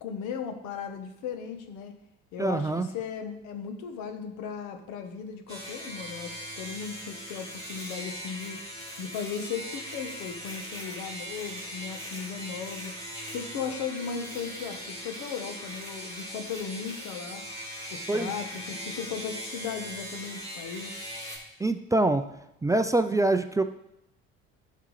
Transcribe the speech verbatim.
comer uma parada diferente, né? Eu uhum. acho que isso é, é muito válido pra, pra vida de qualquer um, mano. Eu acho que todo mundo tem que ter a oportunidade, assim, de, de fazer isso aí que tu fez, pô. De conhecer um lugar novo, comer uma comida nova. O que tu achou de mais diferenciado? Porque tu foi pra Europa, né? Eu vi só pelo Insta lá, os pratos, o que tu foi pra essa cidade exatamente do país. Então, nessa viagem que eu